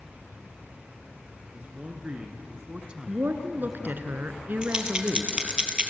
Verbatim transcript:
Wharton looked at her, irresolute.